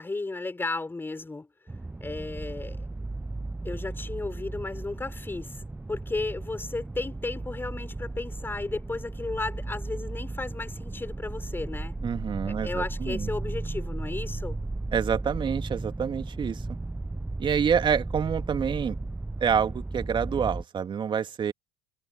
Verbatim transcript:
Rainha, legal mesmo. É, eu já tinha ouvido, mas nunca fiz. Porque você tem tempo realmente para pensar e depois aquilo lá, às vezes, nem faz mais sentido para você, né? Uhum, eu acho que esse é o objetivo, não é isso? Exatamente, exatamente isso. E aí é, é como também é algo que é gradual, sabe? Não vai ser